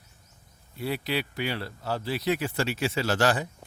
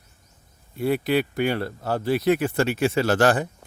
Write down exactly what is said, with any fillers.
एक एक पेड़ आप देखिए किस तरीके से लदा है।